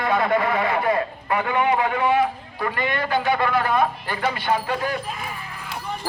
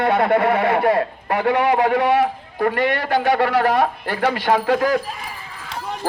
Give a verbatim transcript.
बाजूला बाजूला कोणी दंगा करू नका एकदम शांततेत